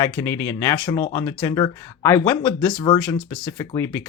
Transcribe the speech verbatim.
Canadian National on the Tinder. I went with this version specifically because